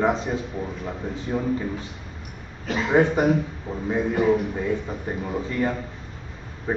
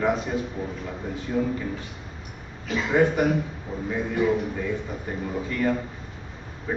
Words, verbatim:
Gracias por la atención que nos prestan por medio de esta tecnología.